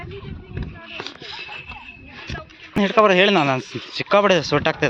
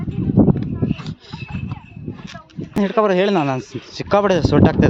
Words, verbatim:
ಹಿಡ್ಕೊಬಾರ್ದು ಹೇಳಿ ನಾನು ಸಿಕ್ಕಾಬಿಡಿದೆ ಸೊಟ್ಟಾಗ್ತದೆ